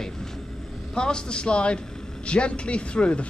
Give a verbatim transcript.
Pass the slide gently through the